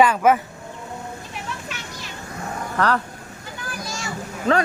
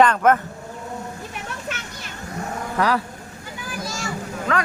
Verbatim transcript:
จ้างปะฮะ